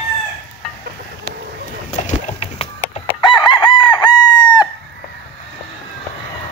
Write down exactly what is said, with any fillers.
(no speech)